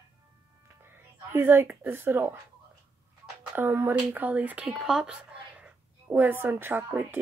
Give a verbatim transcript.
He's like this little, um, what do you call these, cake pops with some chocolate dip.